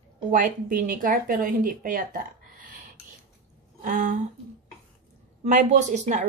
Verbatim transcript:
white vinegar, pero hindi pa yata. Uh, my boss is not